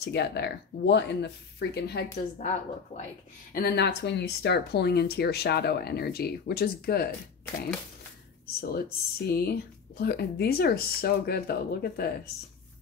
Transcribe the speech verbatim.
together. What in the freaking heck does that look like? And then that's when you start pulling into your shadow energy, which is good. Okay, so let's see. Look, these are so good though. Look at this.